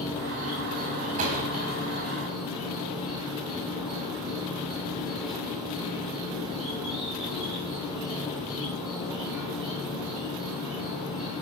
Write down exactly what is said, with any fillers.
(no speech)